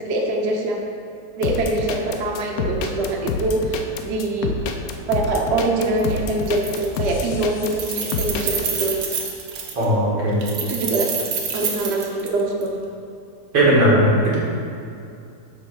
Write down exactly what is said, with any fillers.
di Avengers yang di Avengers yang pertama yang dua ribu banget itu di kayak kayak originalnya Avengers itu kayak Avengers gitu. Oh, oke. Okay. Itu juga animasi itu bagus banget. Eh benar.